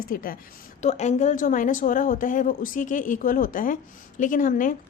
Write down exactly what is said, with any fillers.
Theta है। तो angle जो माइनस हो रहा होता है वो उसी के इक्वल होता है, लेकिन हमने